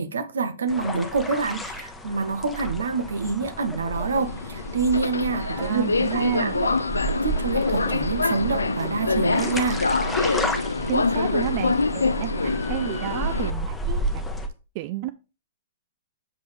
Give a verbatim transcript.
các giả cân bằng đối cực các bạn, mà nó không hẳn mang một cái ý nghĩa ẩn nào đó đâu. Tuy nhiên nha, có một cái mo giúp cho nghệ thuật trở nên sống động và đa chiều hơn nha. Chính xác rồi các bạn, cái gì đó thì chuyện